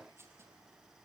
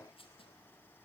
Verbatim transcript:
(no speech)